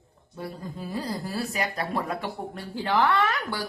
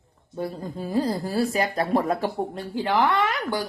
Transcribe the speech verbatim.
เบิ่งอื้อหืออื้อหือแซ่บจากหมดละกระปุกหนึ่งพี่น้องเบิ่ง